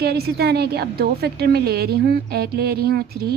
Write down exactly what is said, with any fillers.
कह रही थी ताने कि अब दो फैक्टर में ले रही हूँ, एक ले रही हूँ थ्री